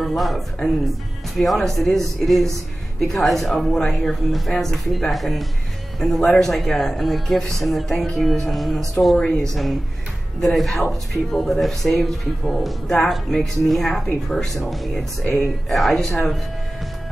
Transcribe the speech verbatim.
love, and to be honest, it is it is because of what I hear from the fans, the feedback, and and the letters I get, and the gifts, and the thank yous, and the stories, and that I've helped people, that I've saved people. That makes me happy personally. It's a I just have